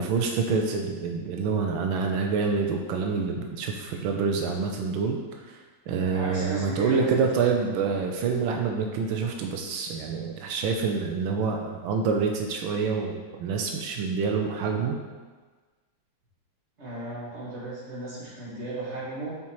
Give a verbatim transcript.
مفهوش فكرة ال- ال- اللي هو أنا أنا أنا جامد والكلام اللي بتشوف الرابرز عامة دول. آه، ما تقول لي كده طيب، آه، فيلم لأحمد مكي أنت شفته بس يعني شايف إن إن هو أندر ريتد شوية والناس مش مدياله حجمه؟ آه، أندر ريتد، الناس مش مدياله حجمه.